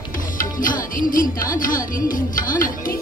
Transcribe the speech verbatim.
धारिन धिंता धारिन धिंता